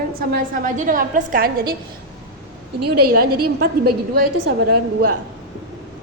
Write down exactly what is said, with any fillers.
sama-sama aja dengan plus kan, jadi ini udah hilang, jadi empat dibagi dua itu sama dengan dua.